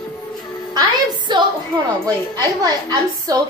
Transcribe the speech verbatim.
I am so, hold on, wait. I'm like, I'm so